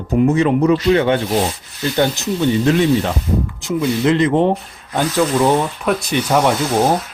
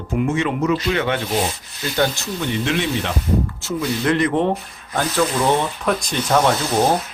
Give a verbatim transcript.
분무기로 물을 뿌려 가지고 일단 충분히 늘립니다. 충분히 늘리고 안쪽으로 터치 잡아주고